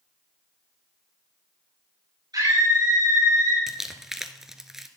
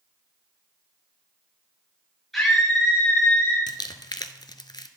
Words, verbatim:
(no speech)